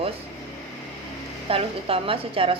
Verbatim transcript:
Status utama secara